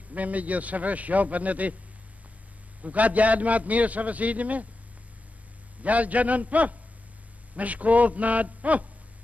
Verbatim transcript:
Met me Yusuf'a şopaneti. Kukat yadmat mi Yusuf'a sidime? Yal canın po. Meshkot nad po.